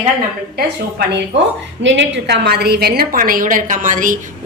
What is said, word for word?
நம்மகிட்ட ஷோ பண்ணியிருக்கோம். நின்றுட்டு இருக்க மாதிரி வெண்ணெய் பானையோட இருக்க மாதிரி